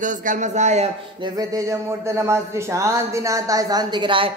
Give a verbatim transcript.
Kalmasaya, the Vedja Murtala Mastri Shanti Natai Santi Grai.